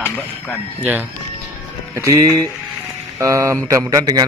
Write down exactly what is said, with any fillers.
tambak bukan. Ya. Jadi uh, mudah-mudahan dengan